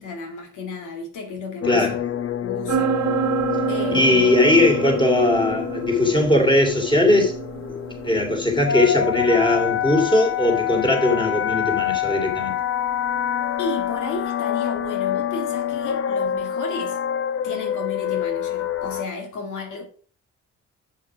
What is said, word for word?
Instagram, más que nada, ¿viste? Que es lo que más Claro. uso. Eh, Y ahí en cuanto a difusión por redes sociales, ¿le aconsejás que ella ponele a un curso o que contrate una community manager directamente? y por ahí estaría bueno. Vos pensás que los mejores tienen community manager. O sea, es como algo